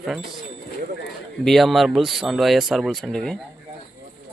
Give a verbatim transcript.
Friends BR marbles and YSR bulls అండి ఇవి.